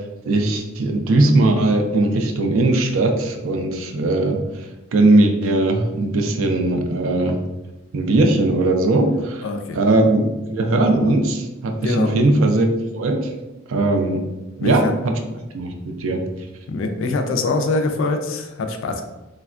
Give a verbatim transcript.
Ich düse mal in Richtung Innenstadt und äh, gönne mir ein bisschen äh, ein Bierchen oder so. Okay. Ähm, wir hören uns. Hat mich auf Ja. jeden Fall sehr gefreut. Ähm, Mich ja, hat, hat Spaß gemacht mit dir. mich hat das auch sehr gefreut. Hat Spaß gemacht.